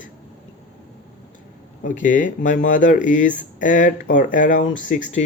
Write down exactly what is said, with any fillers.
Okay, my mother is at or around sixty